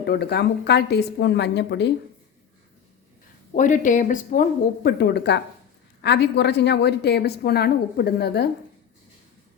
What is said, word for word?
ഇട്ട് കൊടുക്കാം. മുക്കാൽ ടീസ്പൂൺ മഞ്ഞൾപ്പൊടി, ഒരു ടേബിൾ സ്പൂൺ ഉപ്പിട്ട് കൊടുക്കാം. ആദ്യം കുറച്ച് ഞാൻ ഒരു ടേബിൾ സ്പൂണാണ് ഉപ്പിടുന്നത്.